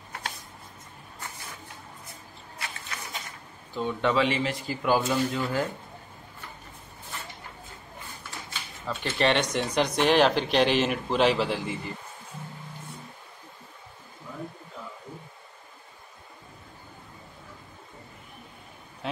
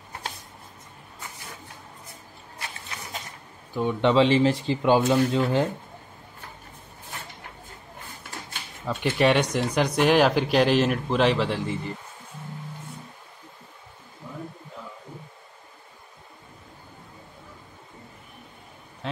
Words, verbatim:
तो double image की problem जो है आपके कैरेज सेंसर से है या फिर कैरेज यूनिट पूरा ही बदल दीजिए।